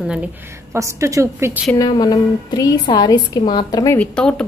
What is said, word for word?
ఉందండి. ఫస్ట్ చూపించిన మనం త్రీ సారీస్ కి మాత్రమే వితౌట్